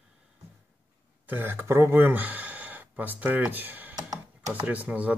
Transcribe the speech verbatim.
Так, пробуем поставить непосредственно задачу.